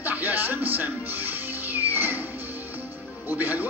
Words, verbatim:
يا سمسم وبهالوقت